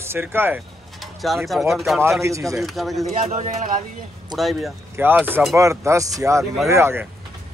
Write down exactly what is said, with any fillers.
सिरका है, ये बहुत कमाल की चीज है। उड़ाई भैया, क्या जबरदस्त यार, मजे आ गए।